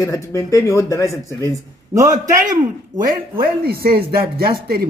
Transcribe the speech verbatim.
That maintain your the nice excellence. No, tell him when when he says that, just tell him.